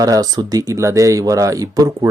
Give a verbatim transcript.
ಸುದ್ದಿ ಇಲ್ಲದೆ ಇವರ ಇಬ್ಬರು ಕೂಡ